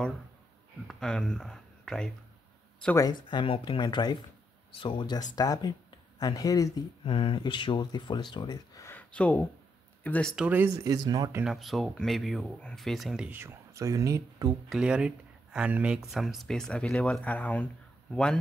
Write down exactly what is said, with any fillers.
um, drive. So guys, I am opening my drive, so just tap it and here is the um, it shows the full storage. So if the storage is not enough, so maybe you facing the issue, so you need to clear it and make some space available around one